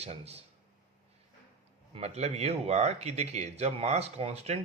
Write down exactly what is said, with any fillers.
मतलब ये हुआ कि देखिए जब मास कांस्टेंट